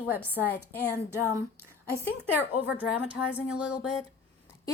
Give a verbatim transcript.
website, and um, I think they're over dramatizing a little bit.